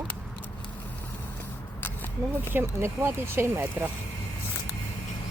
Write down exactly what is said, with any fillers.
Ну, в общем, не хватить ще й метра.